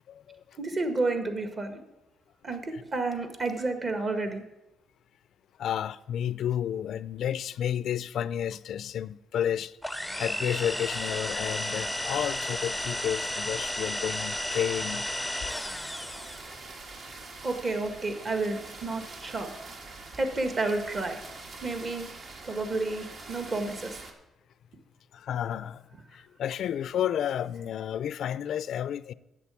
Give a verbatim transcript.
This is going to be fun. Ankit, I'm excited already. Ah, me too. And let's make this funniest, simplest, happiest vacation ever. And uh, also the cheapest because we are going on train. Okay, okay, I will not shock. At least I will try. Maybe, probably, no promises. Lakshmi, before um, uh, we finalize everything.